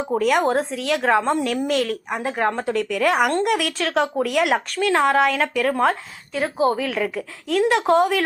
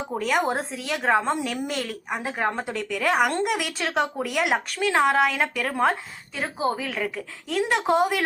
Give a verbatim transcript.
கூடிய ஒரு சிறிய கிராமம் நெம்மேலி, அந்த கிராமத்துடைய பேரு. அங்க வீற்றிருக்கக்கூடிய லட்சுமி நாராயண பெருமாள் திருக்கோவில் இருக்கு. இந்த கோவில்